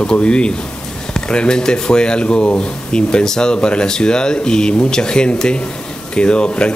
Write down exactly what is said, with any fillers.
tocó vivir. Realmente fue algo impensado para la ciudad y mucha gente quedó prácticamente